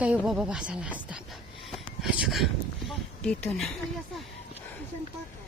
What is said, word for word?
tayo bababa sa last stop. Dito na.